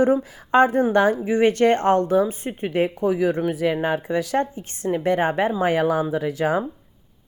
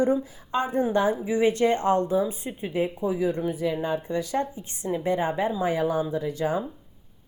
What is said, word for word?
Ardından güvece aldığım sütü de koyuyorum üzerine arkadaşlar. İkisini beraber mayalandıracağım.